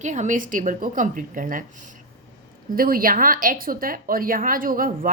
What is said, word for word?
कि हमें इस टेबल को कंप्लीट करना है। देखो यहाँ x होता है और यहाँ जो होगा